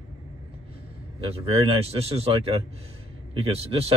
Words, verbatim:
It's a very nice, this is like a, you can, this